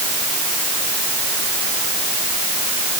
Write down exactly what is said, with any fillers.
(no speech)